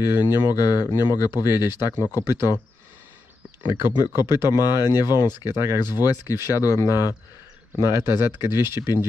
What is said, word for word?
nie mogę, nie mogę powiedzieć, tak? No kopyto, kopyto ma nie wąskie, tak? Jak z Włeski wsiadłem na, na E T Z dwieście pięćdziesiąt.